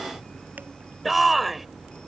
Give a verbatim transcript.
Die!